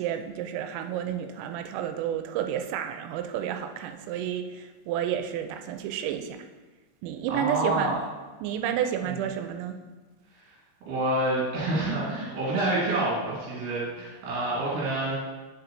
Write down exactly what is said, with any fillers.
也就是韩国的女团嘛，跳的都特别飒，然后特别好看，所以我也是打算去试一下。你一般都喜欢、哦、你一般都喜欢做什么呢？我我不太会跳舞，其实啊、呃，我可能